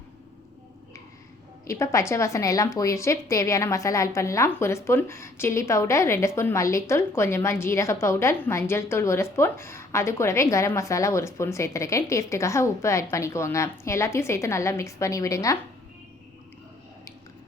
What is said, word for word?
இப்போ பச்சை வாசனை எல்லாம் போயிடுச்சு. தேவையான மசாலா ஆட் பண்ணலாம். ஒரு ஸ்பூன் சில்லி பவுடர், ரெண்டு ஸ்பூன் மல்லித்தூள், கொஞ்சமாக ஜீரக பவுடர், மஞ்சள் தூள் ஒரு ஸ்பூன், அது கூடவே கரம் மசாலா ஒரு ஸ்பூன் சேர்த்துருக்கேன். டேஸ்ட்டுக்காக உப்பு ஆட் பண்ணிக்கோங்க. எல்லாத்தையும் சேர்த்து நல்லா மிக்ஸ் பண்ணி விடுங்க.